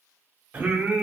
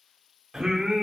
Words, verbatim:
Hmm.